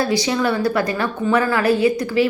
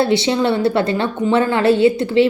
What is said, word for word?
விஷயங்களை வந்து பார்த்திங்கன்னா குமரனால் ஏற்றுக்கவே